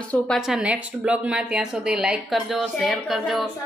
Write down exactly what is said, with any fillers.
પાછા નેક્સ્ટ બ્લોગમાં. ત્યાં સુધી લાઈક કરજો, શેર કરજો.